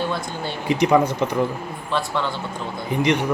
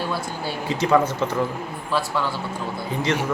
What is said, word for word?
वाचलं नाही. किती पानाचं पत्र होतं? पाच पानाचं पत्र होतं. हिंदीत होतं.